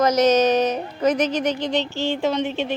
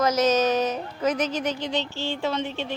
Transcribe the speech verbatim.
বলে কই দেখি দেখি দেখি তোমাদেরকে